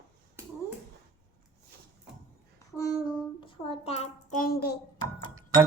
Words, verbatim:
छोटा डंडे